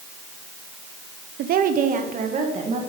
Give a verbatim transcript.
The very day after I wrote that, Mother